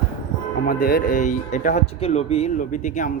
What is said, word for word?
আমাদের এই এটা হচ্ছে কি লবি, লবি থেকে আমরা